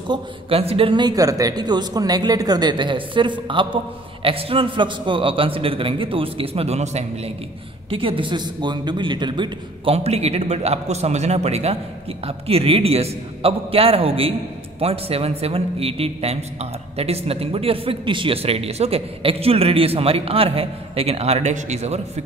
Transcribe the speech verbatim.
उसको कंसिडर नहीं करते हैं, ठीक है, उसको नेग्लेक्ट कर देते हैं, सिर्फ आप एक्सटर्नल फ्लक्स को कंसिडर करेंगे तो उस केस में दोनों सेम मिलेंगी, ठीक है। This is going to be little bit complicated, but आपको समझना पड़ेगा कि आपकी रेडियस अब क्या होगी, zero point seven seven eight eight times r, that is nothing but your fictitious radius, okay. Actual radius हमारी r है, लेकिन r डैश इज अवर